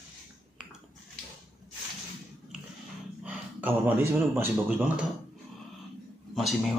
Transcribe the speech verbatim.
Kamar mandi sebenarnya masih bagus banget, toh. Masih mewah.